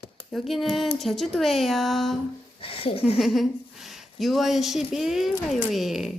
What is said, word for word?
여기는 제주도예요. 유월 십일 화요일.